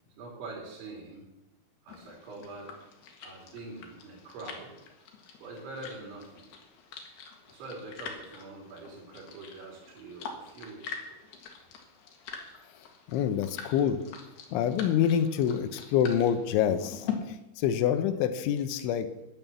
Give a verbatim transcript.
It's not quite the same as I covered as being in a crowd, but it's better than nothing. I saw a picture performed by this incredible jazz trio a few weeks ago. Mm, that's cool. I've been meaning to explore more jazz. It's a genre that feels like